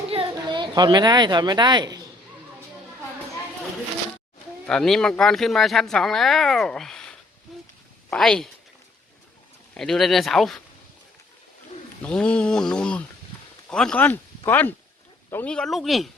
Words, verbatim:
ถอดไม่ได้ถอดไม่ได้ตอนนี้มังกรขึ้นมาชั้นสองแล้วไปให้ดูไดโนเสาร์นู่นนู่นก่อนก่อนก่อนตรงนี้ก่อนลูกนี่